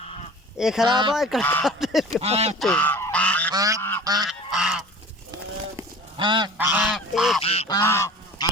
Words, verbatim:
ਇਹ ਖਰਾਬ ਆ ਕੱਟਾ ਇਹ